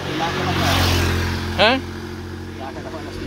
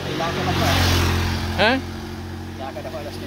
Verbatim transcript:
Ha?